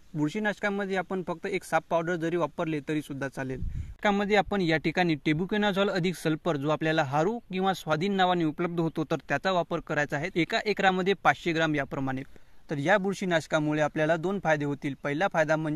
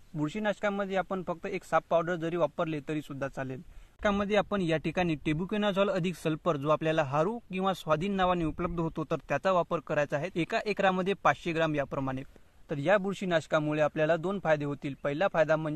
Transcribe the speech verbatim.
बुरशीनाशकामध्ये आपण फक्त एक साप पावडर जरी वापरले तरी सुद्धा चालेल। त्यामध्ये आपण या ठिकाणी टेबुकोनाझोल अधिक सल्फर जो आपल्याला हारू किंवा स्वाधीन नावाने उपलब्ध होतो तर त्याचा वापर करायचा आहे। एका एकरामध्ये पाचशे ग्राम याप्रमाणे। तर या बुरशीनाशकामुळे आपल्याला दोन फायदे होतील। पहिला फायदा म्हणजे